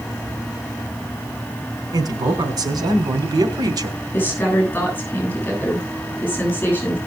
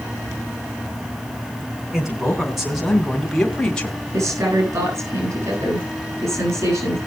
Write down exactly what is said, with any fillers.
Auntie Bogart says I'm going to be a preacher. His scattered thoughts came together. His sensations